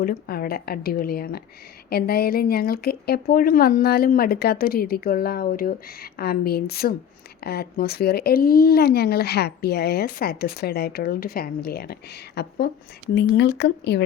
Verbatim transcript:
പോലും അവിടെ അടിപൊളിയാണ്. എന്തായാലും ഞങ്ങൾക്ക് എപ്പോഴും വന്നാലും മടുക്കാത്ത രീതിക്കുള്ള ആ ഒരു ആംബിയൻസും അറ്റ്മോസ്ഫിയർ എല്ലാം ഞങ്ങൾ ഹാപ്പിയായ സാറ്റിസ്ഫൈഡ് ആയിട്ടുള്ളൊരു ഫാമിലിയാണ്. അപ്പോൾ നിങ്ങൾക്കും ഇവിടെ